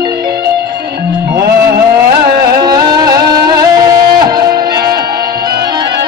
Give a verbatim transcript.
(no speech)